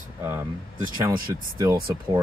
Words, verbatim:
Um, this channel should still support